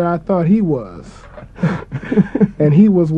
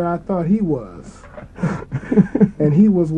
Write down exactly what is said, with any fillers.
I thought he was. And he was